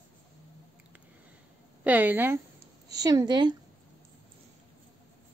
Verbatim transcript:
Böyle. Şimdi